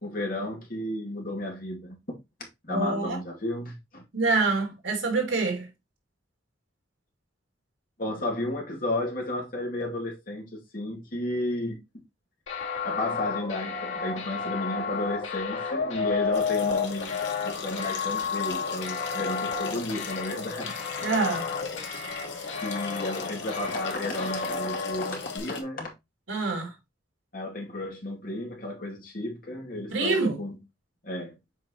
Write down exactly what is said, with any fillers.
um verão que mudou minha vida. Da Amazon, já viu? Não. É sobre o quê? Bom, só vi um episódio, mas é uma série meio adolescente, assim, que a passagem da, da infância da menina para a adolescência. Em inglês ela tem o nome do Summer Night Country, então verão que ficou bonito, na verdade. Ah. E ela sempre vai passar verão na casa de tia, né? Ah. Aí ela tem crush no primo, aquela coisa típica. Eles primo? Com... É.